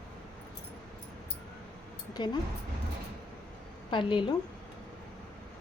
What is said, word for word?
ఓకేనా. పల్లీలు